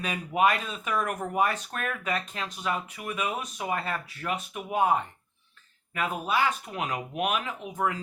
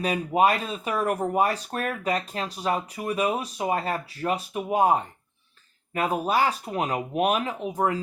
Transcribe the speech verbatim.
then y to the third over y squared, that cancels out two of those, so I have just a y. Now the last one, a one over a